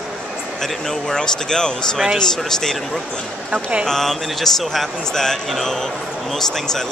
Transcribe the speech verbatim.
I didn't know where else to go, so right. I just sort of stayed in Brooklyn. Okay. Um, and it just so happens that, you know, most things I